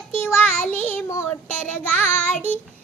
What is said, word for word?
वाली मोटर गाड़ी